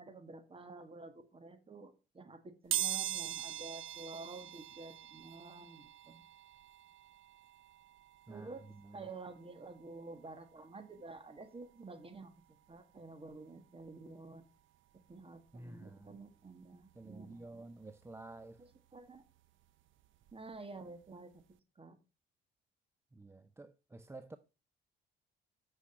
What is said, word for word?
ada beberapa lagu-lagu Korea tuh yang upbeat seneng, yang ada slow juga seneng gitu. Terus hmm. kayak lagu-lagu barat lama juga ada sih sebagian yang aku suka, kayak lagu-lagunya Celine Dion, Whitney Houston, hmm. gitu kan ya. Celine Dion, Westlife. Aku suka kan? Nah ya Westlife aku suka. Iya itu Westlife tuh